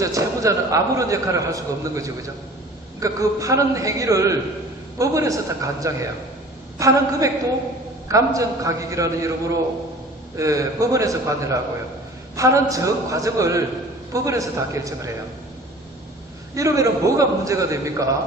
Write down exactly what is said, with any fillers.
채무자는 아무런 역할을 할 수가 없는 거죠, 그죠? 그러니까 그 파는 행위를 법원에서 다 간장해요. 파는 금액도 감정가격이라는 이름으로 예, 법원에서 관여를 하고요. 파는 저 과정을 법원에서 다 결정을 해요. 이러면 뭐가 문제가 됩니까?